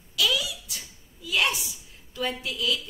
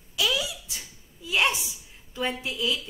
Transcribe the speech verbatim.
eight. Yes, twenty-eight